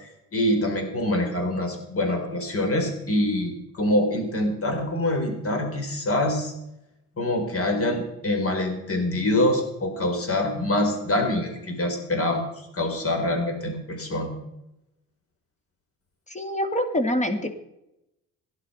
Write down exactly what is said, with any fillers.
y también cómo manejar unas buenas relaciones y como intentar como evitar quizás como que hayan eh, malentendidos o causar más daño del que ya esperábamos causar realmente en la persona. Sí, yo creo que una mentira